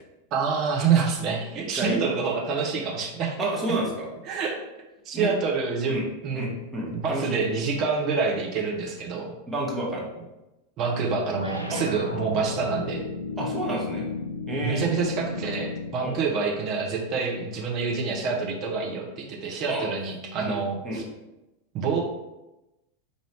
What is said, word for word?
ああ、そうなんですね。シアトルの方が楽しいかもしれない。あ、そうなんですか。シアトル、じゅうん、うん、うん。バスでにじかんぐらいで行けるんですけど、バンクーバーから。バンクーバーからもうすぐもう真下なんで、あ、そうなんですね。めちゃくちゃ近くて、バンクーバー行くなら絶対自分の友人にはシアトル行った方がいいよって言ってて、シアトルに、あの、うん。ボ